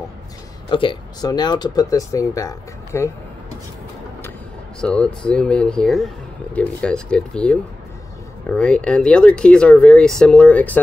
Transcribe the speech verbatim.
Okay, so now to put this thing back, okay? So let's zoom in here, give you guys a good view. All right, and the other keys are very similar, except